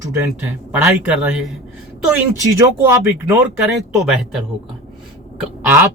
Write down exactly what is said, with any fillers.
Student हैं, पढ़ाई कर रहे हैं, तो इन चीज़ों को आप इग्नोर करें तो बेहतर होगा। आप